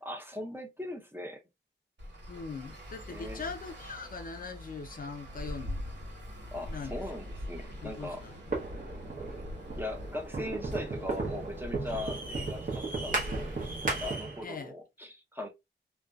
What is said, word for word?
あ、そんな言ってるんですね。うん、だってリチャード・ギアがななじゅうさんかよんあ、そうなんですね。なんかいや学生時代とかはもうめちゃめちゃ映画買ってたんで、あの頃の、ええ、かん